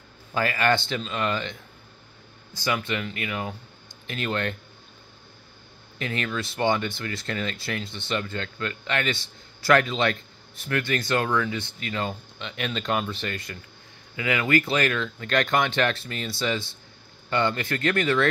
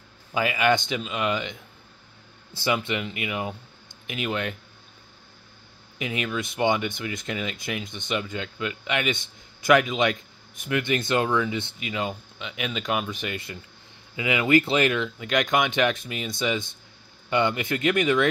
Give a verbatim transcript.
I asked him uh, something, you know, anyway, and he responded, so we just kind of, like, changed the subject. But I just tried to, like, smooth things over and just, you know, uh, end the conversation. And then a week later, the guy contacts me and says, um, if you'll give me the radio